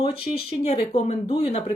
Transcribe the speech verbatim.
очищення рекомендую, наприклад,